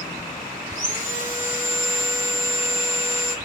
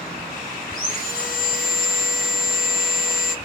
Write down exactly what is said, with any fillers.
(no speech)